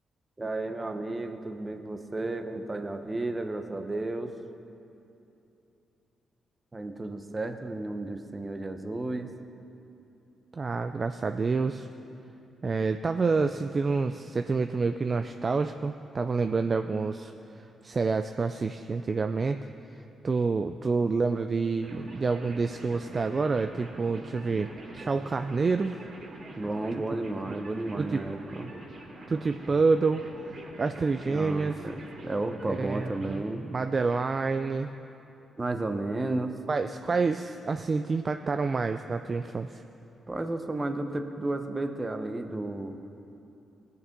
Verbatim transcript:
E aí, meu amigo, tudo bem com você? Como tá aí na vida? Graças a Deus. Tá indo tudo certo, em nome do Senhor Jesus. Tá, graças a Deus. É, tava sentindo um sentimento meio que nostálgico. Tava lembrando de alguns seriados que eu assisti antigamente. Tu, tu lembra de, de algum desses que eu vou citar agora? É tipo, deixa eu ver, Chau Carneiro, Bom, bom demais, bom demais Tutti, na época. Tutti Puddle, As Trigêmeas, Nossa, é opa, bom é, também. Madeline. Mais ou menos. Quais, quais assim te impactaram mais na tua infância? Mas eu sou mais do tempo do S B T ali, do